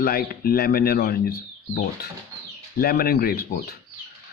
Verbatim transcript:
like lemon and oranges, both lemon and grapes both.